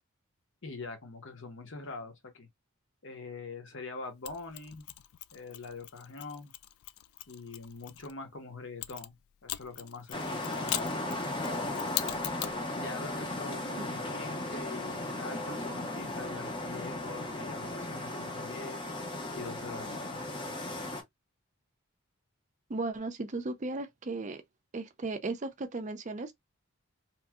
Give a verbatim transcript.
Y ya, como que son muy cerrados aquí. Eh, sería Bad Bunny, eh, la de ocasión y mucho más como reggaetón. Eso es lo que más se escucha. Ya lo que son componentes y tal, pues son artistas ya más viejos, que ya no pegan como antes y de otro eso. Bueno, si tú supieras que este, esos que te mencioné